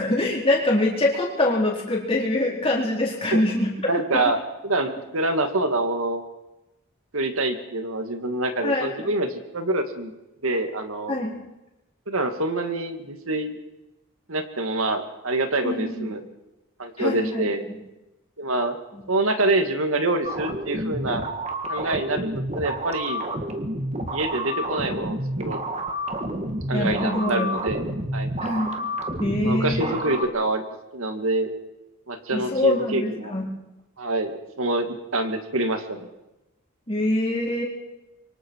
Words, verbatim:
なんかめっちゃ凝ったもの作ってる感じですかね。なんか普段作らなそうなものを作りたいっていうのは自分の中で、はい、自分今実家暮らしで、あの、はい、普段そんなに自炊なくてもまあありがたいことに住む環境でして、はいはい、でまあその中で自分が料理するっていう風な考えになるんだったらやっぱり家で出てこないものを作ろうと考えになるので、はい。えー、お菓子作りとかは割と好きなので、抹茶のチーズケーキも、はい、その一環で作りましたね。えー